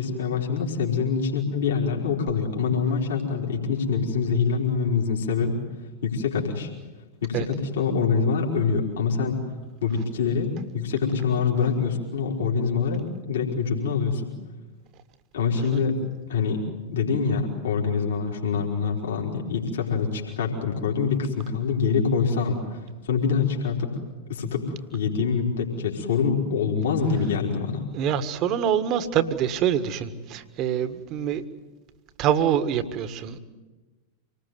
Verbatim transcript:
Kesmeye başladığında sebzenin içinde bir yerlerde o kalıyor. Ama normal şartlarda etin içinde bizim zehirlenmememizin sebebi yüksek ateş. Yüksek evet. ateşte o organizmalar ölüyor. Ama sen bu bitkileri yüksek ateşe maruz bırakmıyorsun. O organizmaları direkt vücuduna alıyorsun. Ama şimdi hani dedin ya organizmalar şunlar bunlar falan diye. İlk seferde çıkarttım koydum, bir kısmı kaldı, geri koysam sonra bir daha çıkartıp ısıtıp yediğim müddetçe sorun olmaz gibi geldi bana. Ya sorun olmaz tabii de şöyle düşün. Ee, tavuğu yapıyorsun.